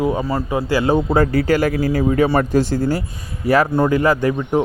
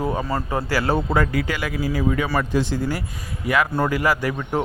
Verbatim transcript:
Amount ಅಂತ ಎಲ್ಲವೂ ಕೂಡ ಡೀಟೇಲಾಗಿ ನಿನ್ನೆ ವೀಡಿಯೋ ಮಾಡಿ ತಿಳಿಸಿದ್ದೀನಿ. ಯಾರು ನೋಡಿಲ್ಲ ದಯವಿಟ್ಟು